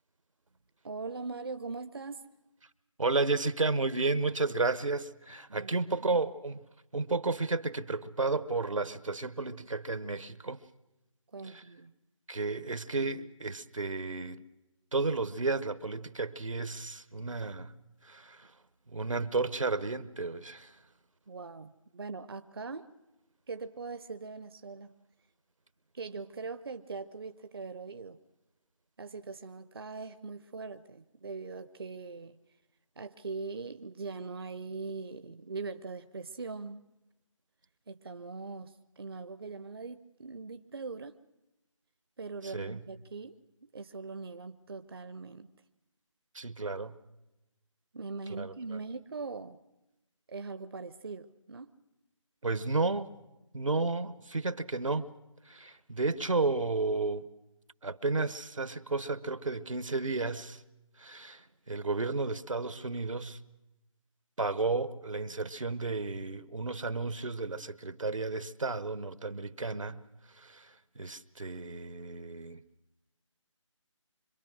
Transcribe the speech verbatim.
Hola Mario, ¿cómo estás? Hola Jessica, muy bien, muchas gracias. Aquí un poco, un, un poco, fíjate que preocupado por la situación política acá en México, Cuéntame. que es que este, todos los días la política aquí es una, una antorcha ardiente. Oye. Wow. Bueno, acá, ¿qué te puedo decir de Venezuela? Que yo creo que ya tuviste que haber oído. La situación acá es muy fuerte debido a que aquí ya no hay libertad de expresión. Estamos en algo que llaman la di- dictadura, pero Sí, realmente aquí eso lo niegan totalmente. sí, claro, Me imagino que claro, en claro. México es algo parecido, ¿no? Pues no, no, fíjate que no. De hecho, apenas hace cosa, creo que de quince días, el gobierno de Estados Unidos pagó la inserción de unos anuncios de la Secretaría de Estado norteamericana, este,